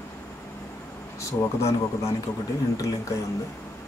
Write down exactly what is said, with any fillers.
So ఒకదానికి ఒకదానికి ఒకటి ఇంటర్లింక్ అయి ఉంది.